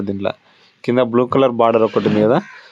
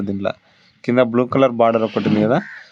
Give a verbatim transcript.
దీంట్లో కింద blue colour border ఒకటి ఉంది కదా,